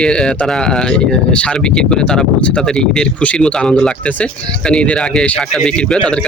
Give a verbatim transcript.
তারা সার বিক্রি করে তারা বলছে তাদের ঈদের খুশির মতো আনন্দ লাগতেছে, কারণ ঈদের আগে সারটা বিক্রি করে তাদের